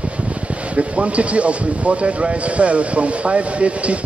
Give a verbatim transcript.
The quantity of imported rice fell from five hundred eighty